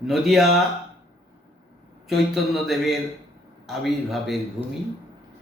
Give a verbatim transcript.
নদিয়া চৈতন্যদেবের আবির্ভাবের ভূমি।